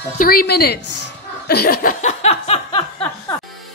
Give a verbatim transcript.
Three minutes.